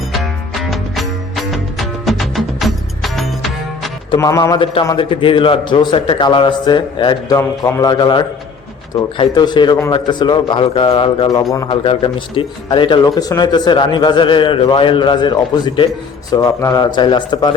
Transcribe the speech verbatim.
তো মামা আমাদেরটা আমাদেরকে দিয়ে দিল, আর জোস একটা কালার আসছে একদম কমলা কালার। তো খাইতেও সেই রকম লাগতেছিল, হালকা হালকা লবণ, হালকা হালকা মিষ্টি। আর এটা লোকেশন হইতেছে রানীবাজারের রয়্যাল রাজের অপোজিটে। সো আপনারা চাইলে আসতে পারেন।